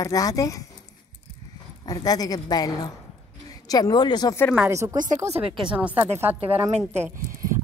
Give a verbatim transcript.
Guardate, guardate che bello. Cioè mi voglio soffermare su queste cose perché sono state fatte veramente